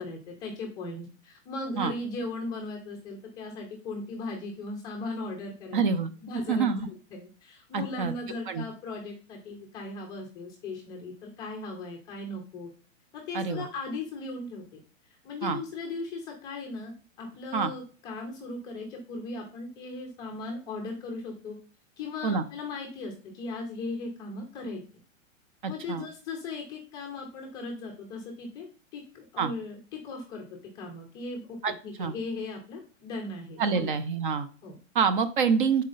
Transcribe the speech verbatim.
करायचे, त्याचे पॉइंट्स. मग हां. घरी जेवण बनवायचं असेल, तर त्यासाठी कोणती भाजी किंवा सामान ऑर्डर अरे करायचं वाह! बाजारात जायचंय. अच्छा, मुलांना ते जर पण. का प्रोजेक्टसाठी काय हवं असेल स्टेशनरी, तर काय हवंय, काय नको, तर ते अरे सगळं वाह! आधीच लिहून ठेवते. म्हणजे हां, दुसऱ्या दिवशी सकाळी ना, हां. आपलं काम सुरू करायच्या पूर्वी आपण ते सामान ऑर्डर करू शकतो किंवा हो ना. आपल्याला माहिती असतं, की आज हे, हे कामं करायची. मग ते अच्छा. जसं-जसं एक-एक काम आपण करत जातो, तसं तिथे टिक अ, हां. टिक ऑफ करतो ते कामं, की ओके ठीक आहे, अच्छा. हे, हे आपलं डन आहे, झालेलं झालं. आहे. हां. हो. हां, मग पेंडिंग